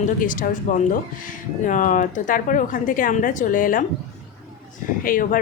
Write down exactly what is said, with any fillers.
বন্ধ, guest house বন্ধ। তো তারপরে ওখান থেকে আমরা চলে এলাম এই ওভার